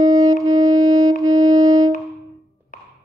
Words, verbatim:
(no speech)